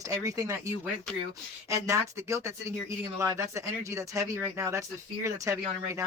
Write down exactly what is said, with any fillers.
everything that you went through. And that's the guilt that's sitting here eating him alive. That's the energy that's heavy right now. That's the fear that's heavy on him right now.